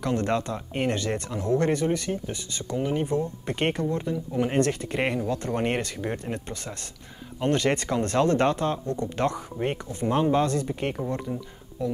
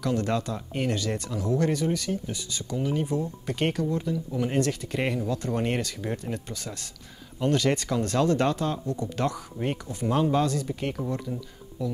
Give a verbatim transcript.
kan de data enerzijds aan hoge resolutie, dus secondenniveau, bekeken worden om een inzicht te krijgen wat er wanneer is gebeurd in het proces. Anderzijds kan dezelfde data ook op dag-, week- of maandbasis bekeken worden